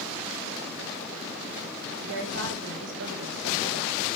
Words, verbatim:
Very fast.